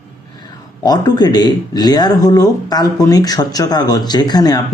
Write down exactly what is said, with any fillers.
অটোক্যাডে layer হলো কাল্পনিক স্বচ্ছ কাগজ, যেখানে আপনি